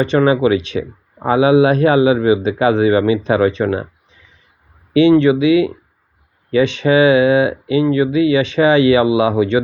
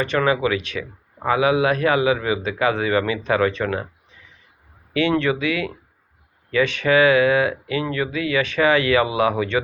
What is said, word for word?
রচনা করেছে, আলাল্লাহি আল্লাহর বিরুদ্ধে কাযিবা মিথ্যা রচনা। ইন যদি ইয়াশা ইন যদি ইয়াশা আল্লাহ